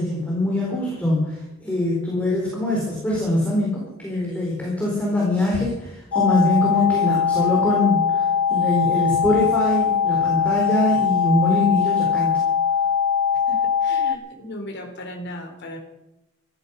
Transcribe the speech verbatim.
se sientan muy a gusto. Eh, tú eres como de estas personas también como que le dedican todo este andamiaje, o más bien como que la, solo con el, el Spotify, la pantalla y un molinillo ya canto. No, mira, para nada, para